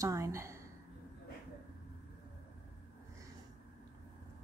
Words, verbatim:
shine.